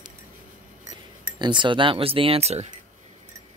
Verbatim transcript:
And so that was the answer.